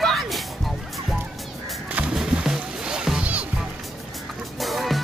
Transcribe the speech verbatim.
Run!